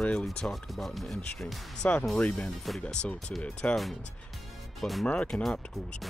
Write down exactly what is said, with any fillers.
rarely talked about in the industry, aside from Ray-Ban before they got sold to the Italians. But American Opticals, man,